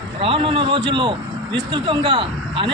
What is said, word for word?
రానున్న రోజుల్లో విస్తృతంగా